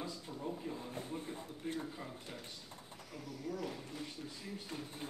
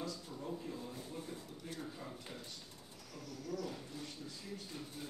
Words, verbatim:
less parochial and look at the bigger context of the world in which there seems to have been